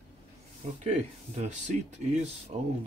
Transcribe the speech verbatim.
Okay, the seat is all